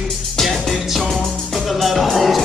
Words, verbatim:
Get it on for the love.